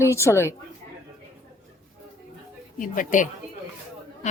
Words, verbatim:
ಚಲೋ ಐತಿ ಇದು ಬಟ್ಟೆ